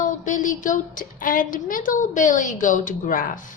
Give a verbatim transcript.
billy goat and middle billy goat graph.